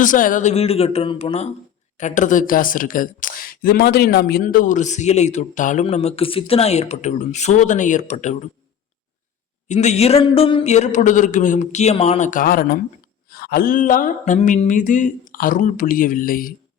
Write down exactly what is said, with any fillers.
புதுசாக ஏதாவது வீடு கட்டணும்னு போனால் கட்டுறதுக்கு காசு இருக்காது. இது மாதிரி நாம் எந்த ஒரு செயலை தொட்டாலும் நமக்கு ஃபித்னா ஏற்பட்டு விடும், சோதனை ஏற்பட்டு விடும். இந்த இரண்டும் ஏற்படுவதற்கு மிக முக்கியமான காரணம் அல்லாஹ் நம்மின் மீது அருள் புரியவில்லை.